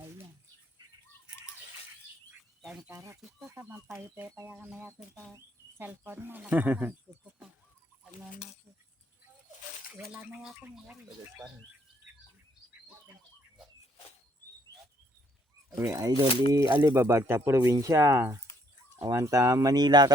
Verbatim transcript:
Ayan. Dan karat itu sama payu-payu yang naya tuh cellphone na nakaman ko pa. Ano na to? Wala na yata ngayon. Oke, idol di Alibaba sa probinsya. Awanta Manila.